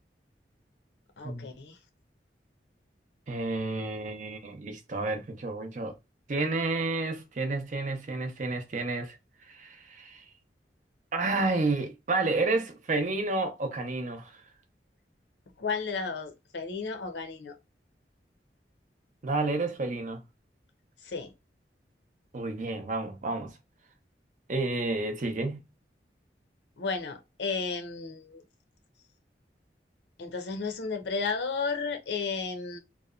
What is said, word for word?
Ok. Eh, listo, a ver, mucho, mucho. Tienes, tienes, tienes, tienes, tienes, tienes. Ay, vale, ¿eres felino o canino? ¿Cuál de los dos? ¿Felino o canino? Dale, eres felino. Sí. Muy bien, vamos, vamos. Eh, sigue. Bueno, em, entonces no es un depredador. em,